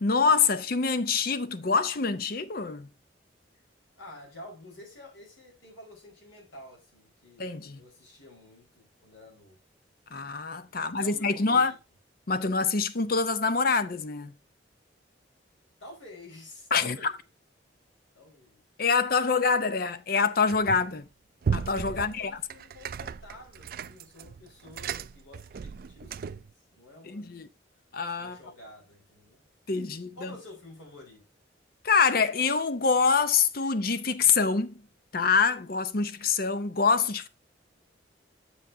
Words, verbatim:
Nossa, filme antigo. Tu gosta de filme antigo? Ah, de alguns. Esse, é- esse tem valor sentimental, assim, que Entendi. eu assistia muito quando era novo. Ah, tá. Mas esse aí tu não, Realmente, mas tu não assiste com todas as namoradas, né? talvez, talvez. É a tua jogada, né? É a tua jogada. A tua É, jogada é porque eu essa. fico confortável, assim, eu sou uma pessoa que gosta de repetir os filmes. Não é uma, Entendi. uma Ah, jogada, entendeu? entendi. Qual é o Não. seu filme favorito? Cara, eu gosto de ficção, tá? Gosto muito de ficção. Gosto de